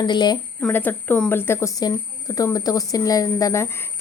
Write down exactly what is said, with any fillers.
കണ്ടില്ലേ നമ്മുടെ തൊട്ട് മുമ്പിലത്തെ ക്വസ്റ്റ്യൻ തൊട്ട് മുമ്പത്തെ ക്വസ്റ്റ്യനിൽ എന്താണ്